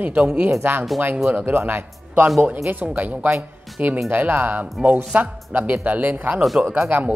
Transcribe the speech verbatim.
thì trông y hệt da hàng tung anh luôn ở cái đoạn này. Toàn bộ những cái xung cảnh xung quanh thì mình thấy là màu sắc, đặc biệt là lên khá nổi trội các gam màu